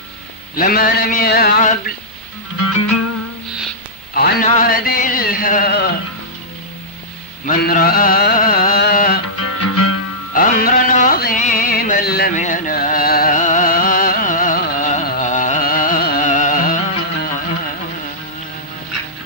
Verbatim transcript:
لما نم يا عبل عن عادلها من رأى أمرا عظيما لم ينام